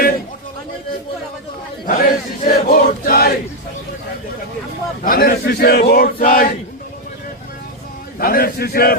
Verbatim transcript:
ধানের শীষে ভোট চাই, ধানের শীষে ভোট চাই, ধানের শীষে